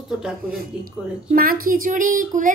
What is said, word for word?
ঠাকুরের দিক করেছে মা খিচুড়ি কুলে